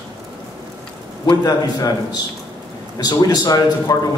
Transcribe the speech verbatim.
Wouldn't that be fabulous? And so we decided to partner with